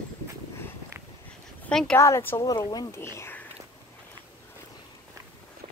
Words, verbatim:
Thank God it's a little windy.